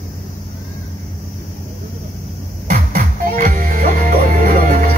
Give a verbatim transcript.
(no speech)